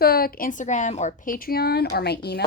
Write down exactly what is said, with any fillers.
Facebook, Instagram, or Patreon, or my email